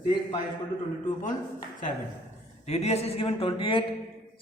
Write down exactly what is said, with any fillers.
sec pi is equal to twenty-two upon seven. Radius is given twenty-eight,